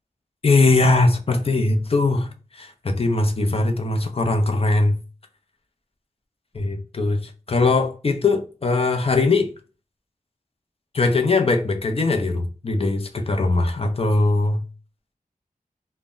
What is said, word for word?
Iya, seperti itu. Berarti Mas Givari termasuk orang keren. Itu. Kalau itu eh, hari ini cuacanya baik-baik aja nggak di, ru- di, di sekitar rumah? Atau